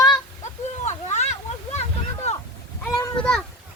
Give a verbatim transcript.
Aku wala, wala ang tanong to. Alam mo ba?